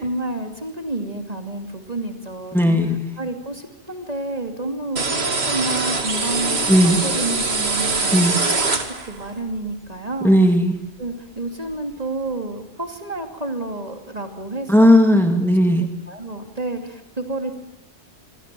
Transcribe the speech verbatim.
정말 충분히 이해가는 부분이죠. 네. 가리고 싶은데 너무 네. 네. 마련이니까요. 네. 그 요즘은 또 퍼스널 컬러라고 해서 아 네. 네. 그거를